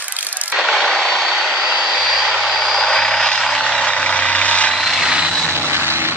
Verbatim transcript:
(no speech)